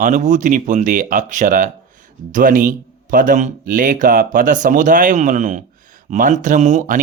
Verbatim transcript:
అనుభూతిని పొందే అక్షర, ధ్వని, పదం లేక పద సముదాయములను మంత్రము అని